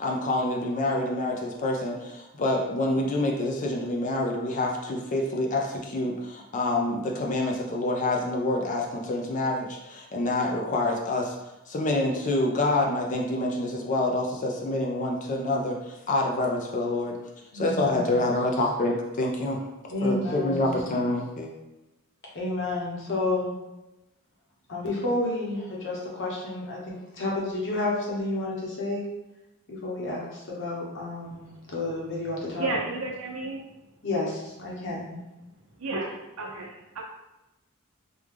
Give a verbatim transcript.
I'm calling it to be married and married to this person. But when we do make the decision to be married, we have to faithfully execute um, the commandments that the Lord has in the Word as concerns marriage. And that requires us submitting to God, and I think you mentioned this as well. It also says submitting one to another out of reverence for the Lord. So that's all I had to add on the topic. Thank you for giving me the opportunity. Amen. So uh, before we address the question, I think, Tabitha, did you have something you wanted to say before we asked about um, the video at the top? Yeah, can you guys hear me? Yes, I can. Yeah, okay.